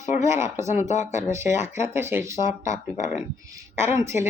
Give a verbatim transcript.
পড়বে আর আপনার জন্য দোয়া করবে, সেই আখিরাতে সেই সওয়াবটা আপনি পাবেন। কারণ ছেলে